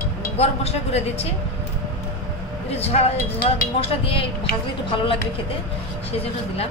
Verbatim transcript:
গরম মশলা গুঁড়ে দিচ্ছি। মশলা দিয়ে ভাজলে একটু ভালো লাগবে খেতে, সেই জন্য দিলাম।